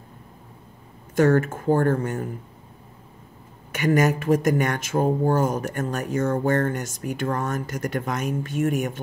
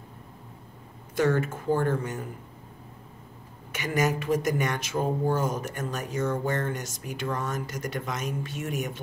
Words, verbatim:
third quarter moon. Connect with the natural world and let your awareness be drawn to the divine beauty of life.